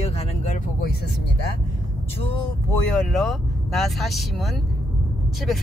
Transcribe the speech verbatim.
가는 걸 보고 있었습니다. 주 보일러 나 사심은 칠백삼십